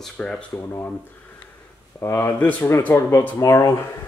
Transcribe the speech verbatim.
scraps going on. Uh, this we're going to talk about tomorrow.